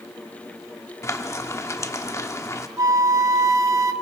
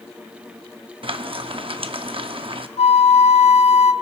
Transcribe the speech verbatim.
(no speech)